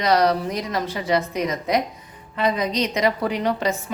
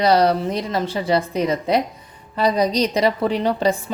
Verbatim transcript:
ನೀರಿನ ಅಂಶ ಜಾಸ್ತಿ ಇರುತ್ತೆ. ಹಾಗಾಗಿ ಈ ಥರ ಪುರಿನೂ ಪ್ರೆಸ್